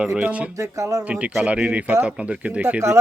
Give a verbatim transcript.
রয়েছে, তিনটি কালারই রিফাত আপনাদেরকে দেখিয়ে দিচ্ছি।